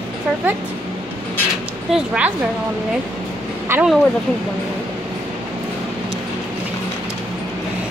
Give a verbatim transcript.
Perfect. There's raspberry lemonade. I don't know where the pink one is.